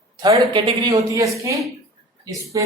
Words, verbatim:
third category होती है इसकी